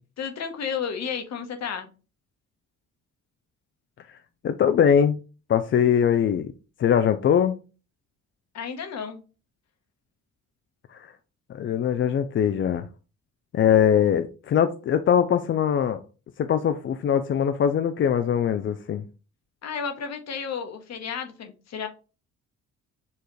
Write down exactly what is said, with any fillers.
Tudo tranquilo. E aí, como você tá? Eu tô bem. Passei aí. Você já jantou? Ainda não. Eu não, já jantei já. É, final, de- eu tava passando. a- Você passou o final de semana fazendo o quê, mais ou menos assim? Ah, eu aproveitei o, o feriado, fe- feriado